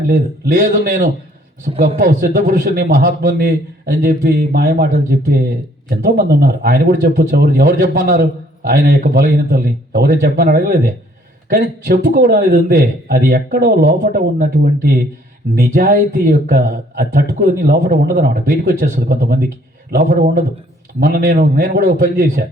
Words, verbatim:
లేదు లేదు నేను గొప్ప సిద్ధ పురుషుని మహాత్ముని అని చెప్పి మాయమాటలు చెప్పి ఎంతోమంది ఉన్నారు. ఆయన కూడా చెప్పొచ్చు. ఎవరు ఎవరు చెప్పన్నారు ఆయన యొక్క బలహీనతల్ని? ఎవరే చెప్పని అడగలేదే. కానీ చెప్పుకోవడం అనేది ఉందే, అది ఎక్కడో లోపల ఉన్నటువంటి నిజాయితీ యొక్క అది తట్టుకొని లోపల ఉండదు అన్నమాట. బయటకు వచ్చేస్తుంది కొంతమందికి, లోపల ఉండదు. మొన్న నేను నేను కూడా పని చేశాను.